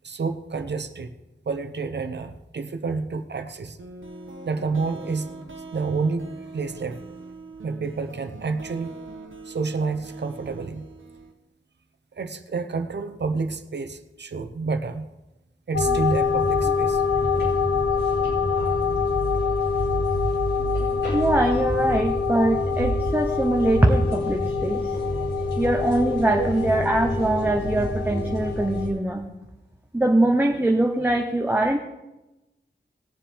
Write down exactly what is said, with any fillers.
so congested, polluted, and uh, difficult to access that the mall is the only place left where people can actually socialize comfortably. It's a controlled public space, sure, but uh, it's still a public space. Yeah, you're right, but it's a simulated public space. You're only welcome there as long as you're a potential consumer. The moment you look like you aren't,